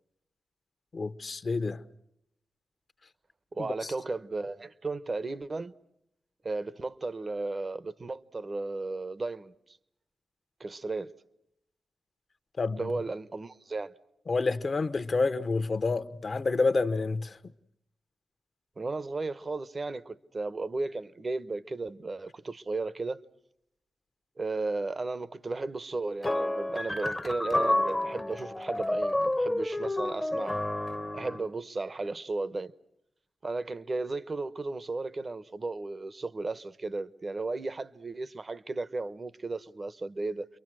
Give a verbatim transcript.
اوبس، ده إيه ده؟ وعلى بص. كوكب نبتون تقريبا آه، بتمطر آه، بتمطر آه، دايموند، كريستالات، اللي طب هو الألماس يعني. هو الاهتمام بالكواكب والفضاء انت عندك ده بدأ من امتى؟ من وانا صغير خالص يعني، كنت أبو- ابويا كان جايب كده ب- كتب صغيره كده. آه، انا لما كنت بحب الصور يعني، ببقى انا ب... الى الان يعني ب- بحب اشوف الحاجه بعيني، ما بحبش مثلا اسمعها، احب ابص على حاجه الصور دايما. انا كان جاي زي كتب كتب مصوره كده عن الفضاء والثقب الاسود كده، يعني هو اي حد بيسمع حاجه كده فيها غموض كده، ثقب اسود ده ايه ده؟